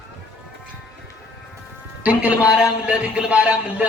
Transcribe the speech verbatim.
ድንግል ማርያም ለድንግል ማርያም